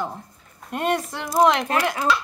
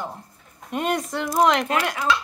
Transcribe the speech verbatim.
えー、すごいこれ。